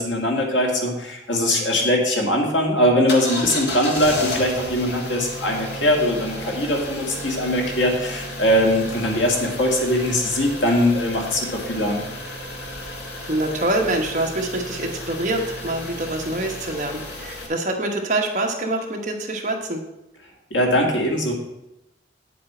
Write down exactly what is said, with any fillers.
ineinander greift. So. Also es erschlägt dich am Anfang, aber wenn du mal so ein bisschen dran bleibst und vielleicht auch jemand hat, der es einem erklärt oder dann K I dafür nutzt, die es einem erklärt ähm, und dann die ersten Erfolgserlebnisse sieht, dann äh, macht es super viel Laune. Na toll, Mensch, du hast mich richtig inspiriert, mal wieder was Neues zu lernen. Das hat mir total Spaß gemacht, mit dir zu schwatzen. Ja, danke, ebenso.